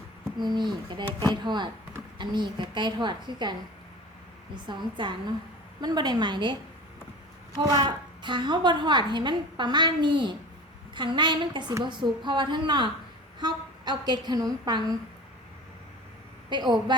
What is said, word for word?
มื้อนี้ก็ได้ไก่ทอดอันนี้ก็ไก่ทอดคือกันอีกสองจานเนาะมันบ่ได้ใหม่เด้เพราะว่าถ้าเฮาบ่ทอดให้มันประมาณนี้ข้างในมันก็สิบ่สุกเพราะว่าข้างนอกเฮาเอาเกล็ดขนมปังไปอบ